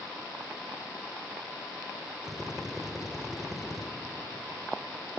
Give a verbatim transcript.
(no speech)